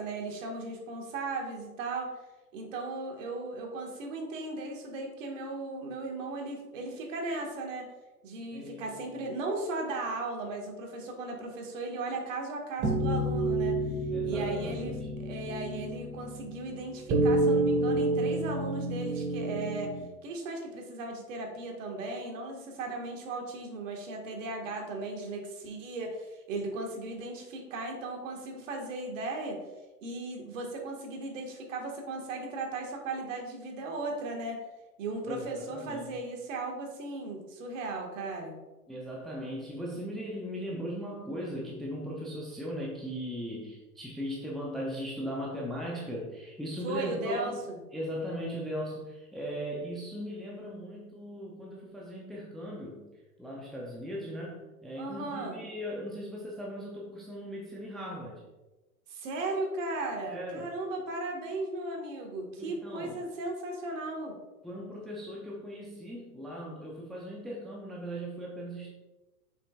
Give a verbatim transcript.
né? Eles chamam os responsáveis e tal. Então eu, eu consigo entender isso daí, porque meu, meu irmão, ele, ele fica nessa, né? De ficar sempre, não só dar aula, mas o professor, quando é professor, ele olha caso a caso do aluno, né? E aí ele, e aí ele conseguiu identificar, se eu não me engano, em três alunos deles, que é, questões que precisavam de terapia também, não necessariamente o autismo, mas tinha T D A H também, dislexia. Ele conseguiu identificar, então eu consigo fazer ideia. E você conseguindo identificar, você consegue tratar e sua qualidade de vida é outra, né? E um professor Exatamente. fazer isso é algo, assim, surreal, cara. Exatamente. E você me, me lembrou de uma coisa, que teve um professor seu, né, que te fez ter vontade de estudar matemática. Isso me Foi o lembrou Delso. exatamente o Delson. É, isso me lembra muito quando eu fui fazer o intercâmbio lá nos Estados Unidos, né? É, inclusive, Aham. eu não sei se você sabe, mas eu estou cursando medicina em Harvard. Sério, cara? Sério. Caramba, parabéns, meu amigo. Que Então, coisa sensacional. foi um professor que eu conheci lá. Eu fui fazer um intercâmbio, na verdade, eu fui apenas